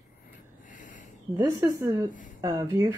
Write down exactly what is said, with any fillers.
This is the uh, view